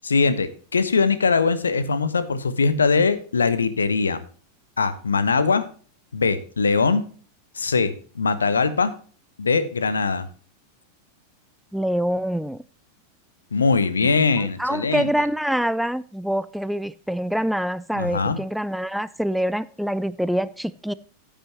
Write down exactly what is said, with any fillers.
Siguiente. ¿Qué ciudad nicaragüense es famosa por su fiesta de la gritería? A. Managua. B. León. C. Matagalpa. D. Granada. León. Muy bien, Aunque excelente. Granada, vos que viviste en Granada, sabes que Ajá. en Granada celebran la gritería chiquita.